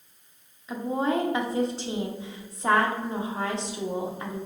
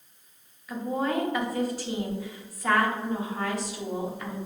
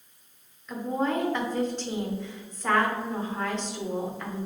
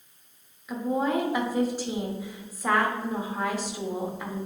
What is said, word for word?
A boy of fifteen sat on a high stool at a